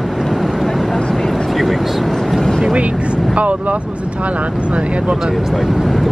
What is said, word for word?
A few weeks. A few weeks? Oh, the last one was in Thailand, wasn't it? He had one of... Like